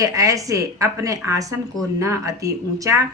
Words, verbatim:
ऐसे अपने आसन को न अति ऊंचा